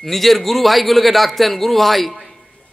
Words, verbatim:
নিজের গুরু ভাইগুলোকে ডাকতেন, গুরু ভাই